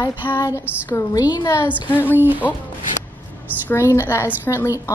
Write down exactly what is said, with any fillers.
iPad screen that is currently, oh, screen that is currently